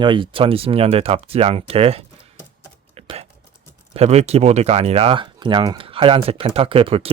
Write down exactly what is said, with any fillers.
이천이십 년대답지 않게 베, 베블 키보드가 아니라 그냥 하얀색 펜타클 볼